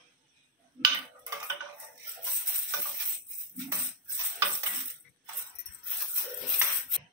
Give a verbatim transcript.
(no speech)